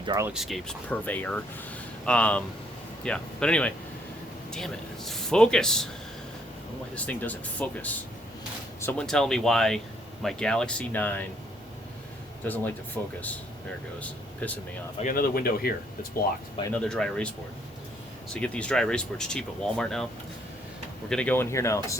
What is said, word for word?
Garlicscapes purveyor. Um, yeah, but anyway, damn it, it's focus. I don't know why this thing doesn't focus. Someone tell me why my Galaxy nine doesn't like to focus. There it goes, pissing me off. I got another window here that's blocked by another dry erase board. So you get these dry erase boards cheap at Walmart now. We're gonna go in here now.